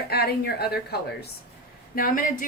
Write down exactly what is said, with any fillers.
adding your other colors. Now I'm going to do